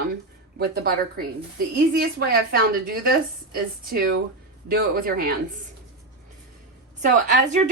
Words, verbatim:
with the buttercream. The easiest way I've found to do this is to do it with your hands. So as you're